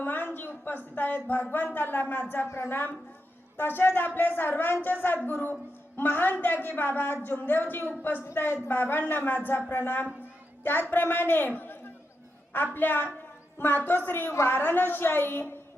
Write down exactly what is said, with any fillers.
हनुमान जी उपस्थित आहेत, भगवंताला माझा प्रणाम। तसेच आपले सर्वांचे सद्गुरू महान त्यागी बाबा जुमदेवजी उपस्थित आहेत, बाबांना माझा प्रणाम। त्याचप्रमाणे आपल्या मातोश्री वाराणसी आई